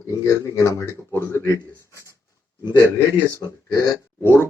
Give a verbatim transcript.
இங்க இருந்து இங்க நம்ம எடுக்க போறது ரேடியஸ். இந்த ரேடியஸ் வந்துட்டு ஒரு